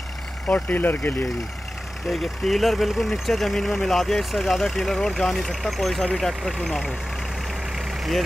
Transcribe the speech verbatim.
और टीलर के लिए भी देखिए, टीलर बिल्कुल नीचे ज़मीन में मिला दिया, इससे ज़्यादा टीलर और जा नहीं सकता, कोई सा भी ट्रैक्टर क्यों ना हो।